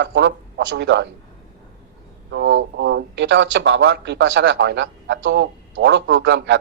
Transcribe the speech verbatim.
কোনো অসুবিধা হয়নি। তো এটা হচ্ছে বাবার কৃপা ছাড়া হয় না। এত বড় প্রোগ্রাম,